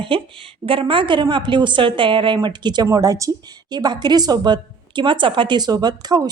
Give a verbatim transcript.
आहे. गरमागरम आपली उसळ तयार आहे मटकीच्या मोडाची. ही भाकरीसोबत किंवा चपातीसोबत खाऊ